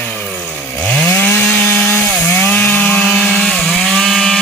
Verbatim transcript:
(no speech)